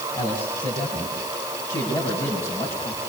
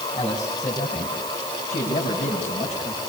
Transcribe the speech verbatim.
was suggesting she'd never been so much.